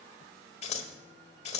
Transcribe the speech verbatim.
(no speech)